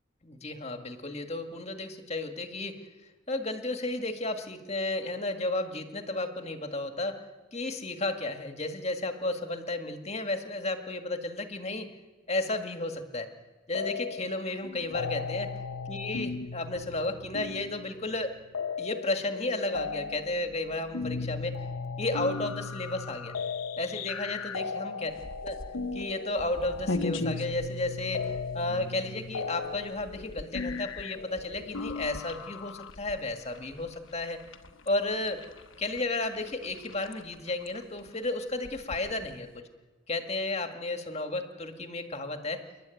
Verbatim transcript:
जी हाँ, बिल्कुल, ये तो पूर्णतः देखिए सच्चाई होती है कि अ, गलतियों से ही देखिए आप सीखते हैं, है ना? जब आप जीतते हैं तब आपको नहीं पता होता कि सीखा क्या है। जैसे-जैसे आपको असफलताएँ मिलती हैं, वैसे-वैसे आपको ये पता चलता है कि नहीं, ऐसा भी हो सकता है। जैसे देखिए खेलों में भी हम कई बार कहते हैं कि आपने सुना होगा कि ना ये तो बिल्कुल ये प्रश्न ही अलग आ गया। कहते हैं कई बार हम परीक्षा में कि आउट ऑफ द सिलेबस आ गया। ऐसे देखा जाए तो देखिए हम कहते हैं ना कि ये तो out of the I can syllabus uh choose. गया। जैसे-जैसे अ, कह लीजिए कि आपका जो है आप देखिए गलतियाँ करते हैं, आपको ये पता चले कि नहीं ऐसा भी हो सकता है, वैसा भी हो सकता है। और कह लीजिए अगर आप देखिए एक ही बार में जीत जाएँगे ना तो फिर उसका देखिए फ़ायदा नहीं है कुछ। कहते हैं आपने सुना होगा तुर्की में एक कहावत है